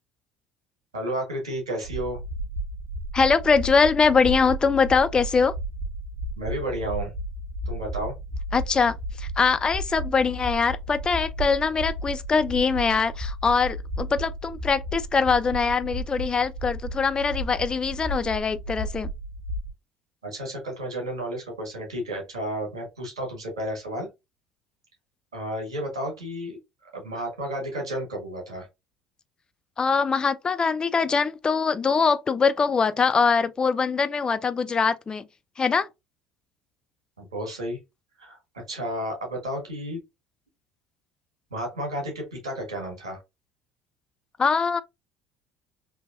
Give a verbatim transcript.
Hello आकृति, कैसी हो? हेलो प्रज्वल, मैं बढ़िया हूँ। तुम बताओ कैसे हो। मैं भी बढ़िया हूँ। तुम बताओ। अच्छा। आ, अरे सब बढ़िया है यार। पता है कल ना मेरा क्विज का गेम है यार। और मतलब तुम प्रैक्टिस करवा दो ना यार, मेरी थोड़ी हेल्प कर दो, थोड़ा मेरा रिवा, रिवीजन हो जाएगा एक तरह से। अच्छा अच्छा, कल तुम्हारा जनरल नॉलेज का क्वेश्चन है, ठीक है। अच्छा, मैं पूछता हूँ तुमसे पहला सवाल। आ, ये बताओ कि महात्मा गांधी का जन्म कब हुआ था? आ, महात्मा गांधी का जन्म तो दो अक्टूबर को हुआ था, और पोरबंदर में हुआ था, गुजरात में। है ना। बहुत सही। अच्छा, अब बताओ कि महात्मा गांधी के पिता का क्या नाम था? आ,